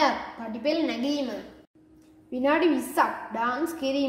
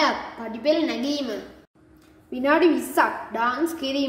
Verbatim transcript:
පඩිපෙළ නැගීම. විනාඩි විස්සක් ඩාන්ස් කිරීම.